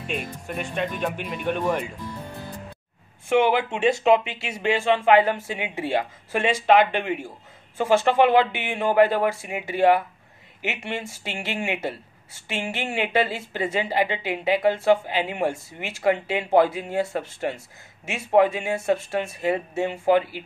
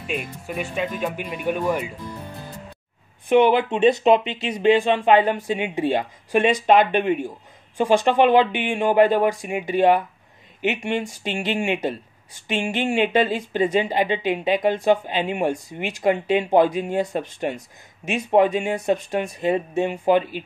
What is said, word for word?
take. So let's try to jump in medical world. So our today's topic is based on phylum Cnidria. So let's start the video. So first of all, what do you know by the word Cnidria? It means stinging nettle. Stinging nettle is present at the tentacles of animals which contain poisonous substance. This poisonous substance help them for eating